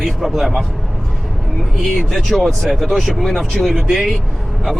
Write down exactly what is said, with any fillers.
їх проблемах. І для чого це? Для того, щоб ми навчили людей